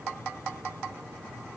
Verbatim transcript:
(no speech)